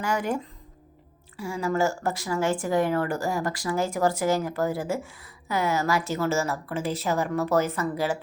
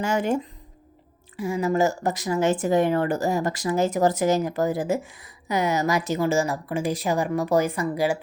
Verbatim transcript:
അവർ നമ്മൾ ഭക്ഷണം കഴിച്ച് കഴിഞ്ഞോട് ഭക്ഷണം കഴിച്ച് കുറച്ച് കഴിഞ്ഞപ്പോൾ അവരത് മാറ്റിക്കൊണ്ട് തന്നു. അപ്പോൾ ഷവർമ്മ പോയ സങ്കടത്തിൽ